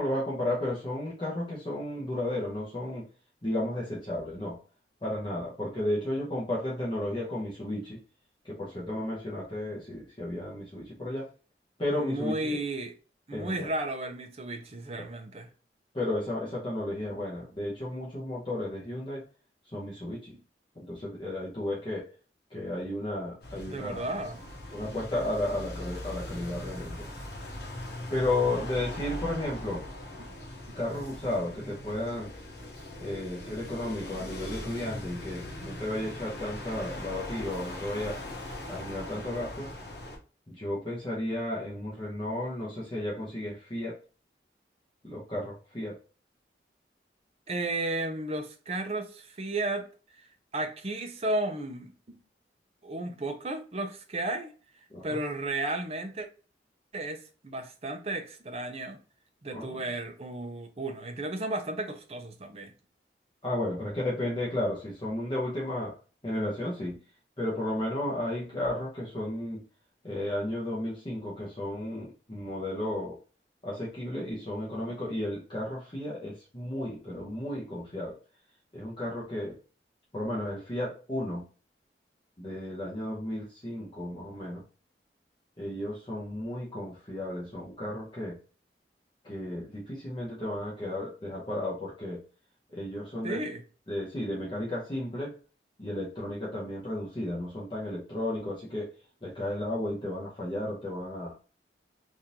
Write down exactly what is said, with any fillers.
lo voy a comparar, pero son carros que son duraderos, no son, digamos, desechables, no, para nada, porque de hecho ellos comparten tecnología con Mitsubishi, que por cierto me mencionaste si, si había Mitsubishi por allá, pero Mitsubishi... Muy, muy eh, raro ver Mitsubishi realmente. Pero esa, esa tecnología es buena. De hecho, muchos motores de Hyundai son Mitsubishi. Entonces ahí tú ves que, que hay una, hay de una, verdad. una apuesta a la, a, la, a la calidad realmente. Pero de decir, por ejemplo, carros usados que te puedan eh, ser económicos a nivel de estudiante y que no te vaya a echar tanta lavativa o no te vaya a generar tanto gasto, yo pensaría en un Renault, no sé si allá consigues Fiat, los carros Fiat. Eh, los carros Fiat aquí son un poco los que hay, ajá, pero realmente es bastante extraño de tu ver uh, uno. Entiendo que son bastante costosos también. Ah, bueno, pero es que depende, claro, si son de última generación, sí. Pero por lo menos hay carros que son eh, año dos mil cinco, que son modelo asequible y son económicos. Y el carro Fiat es muy, pero muy confiable. Es un carro que, por lo menos el Fiat Uno del año dos mil cinco, más o menos, ellos son muy confiables, son carros que, que difícilmente te van a quedar dejar parado porque ellos son de, sí. De, sí, de mecánica simple y electrónica también reducida, no son tan electrónicos, así que les cae el agua y te van a fallar o te van a,